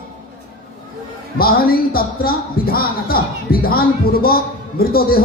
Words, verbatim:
বাহনিং তত্র বিধানতঃ বিধান পূর্বক মৃতদেহ